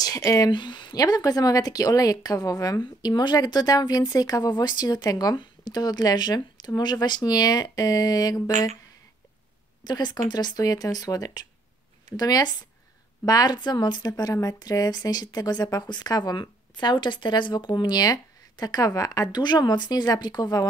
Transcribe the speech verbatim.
Ja będę zamawiała taki olejek kawowy i może jak dodam więcej kawowości do tego i to odleży, to może właśnie jakby trochę skontrastuje ten słodycz. Natomiast bardzo mocne parametry w sensie tego zapachu z kawą. Cały czas teraz wokół mnie ta kawa, a dużo mocniej zaaplikowałam